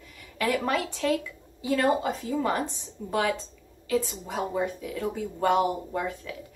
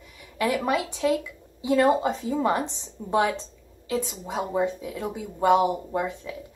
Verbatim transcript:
And it might take, you know, a few months, but it's well worth it. It'll be well worth it.